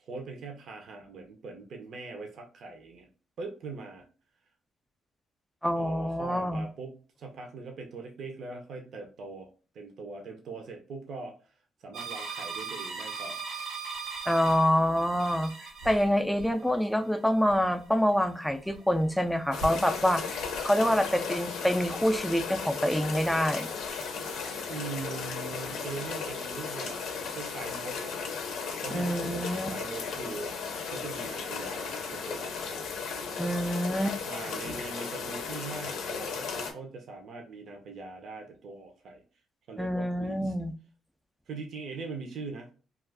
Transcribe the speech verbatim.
โค้ดเป็นแค่พาหะเหมือนเหมือนเป็นแม่ไว้ฟักไข่อย่างเงี้ยปึ๊บขึ้นมาอ๋อพอคลอดมาปุ๊บสักพักหนึ่งก็เป็นตัวเล็กๆแล้วค่อยเติบโตเต็มตัวเต็มตัวเสร็จปุ๊บก็สามารถวางไข่ด้วยตัวเองได้ก่อนอ๋อแต่ยังไงเอเลี่ยนพวกนี้ก็คือต้องมาต้องมาวางไข่ที่คนใช่ไหมคะเขาแบบว่าเขาเรียกว่าอะไรไปเป็นไปมีคู่ชีวิตเป็นของตัวเองไม่ได้อืมเอเลี่ยนเป็นรูปแบบรูปไข่มดเขาอืจะไข่มมดคือเขาจะมีขยายเป็นตัวอืมอ่าในในในการ์ตูนที่ห้าเขาเขาจะสามารถมีนางพญาได้เป็นตัวออกไข่เขาอืเรียกว่าควีนส์มคือจริงๆเอเลี่ยนมันมีชื่อนะ